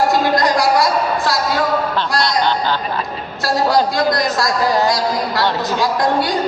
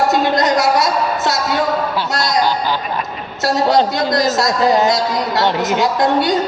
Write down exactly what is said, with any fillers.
मिल रहा है बार बार साथियों, मैं चंद बातों के साथ अपनी बात को समाप्त करूंगी।